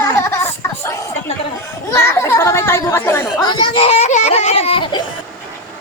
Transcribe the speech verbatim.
Stop na, tara na. Nagpapabay tayo bukas ng ano.